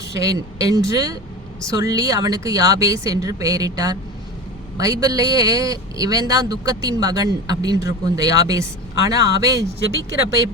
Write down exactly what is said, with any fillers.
என்று சொல்லி அவனுக்கு யாபேஸ் என்று பெயரிட்டார். பைபிள்லேயே இவன் தான் துக்கத்தின் மகன் அப்படின்னு இருக்கும் இந்த யாபேஸ். ஆனால் அவன் ஜெபிக்கிறப்ப